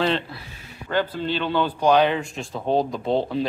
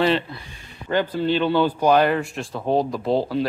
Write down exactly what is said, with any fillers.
Grab some needle nose pliers just to hold the bolt in there.